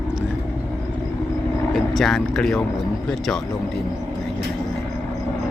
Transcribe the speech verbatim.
เป็นจานเกลียวหมุนเพื่อเจาะลงดินไหนอยู่ไหน